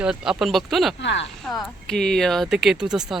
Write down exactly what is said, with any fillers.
आपण बघतो ना की ते केतूच असतात.